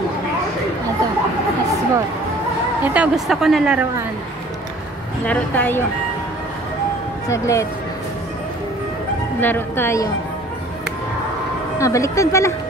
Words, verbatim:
Ito, passport. Ito, gusto ko na laruan. Laro tayo. Saglit. Laro tayo. Ah, baliktad pala.